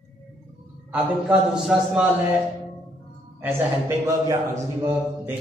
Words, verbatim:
अब इनका दूसरा इस्तेमाल है एज अ हेल्पिंग वर्ब या ऑक्सिलरी वर्ब।